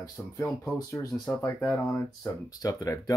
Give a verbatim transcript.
I have some film posters and stuff like that on it, some stuff that I've done.